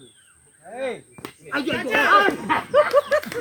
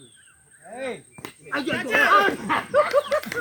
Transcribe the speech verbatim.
Ay, ay, ay.